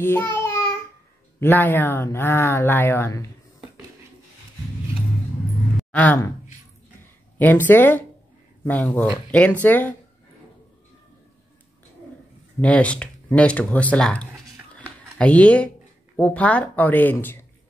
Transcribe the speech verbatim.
Lion. Ah, lion. Am. M say mango. N say nest. Nest घोंसला. ये O for orange.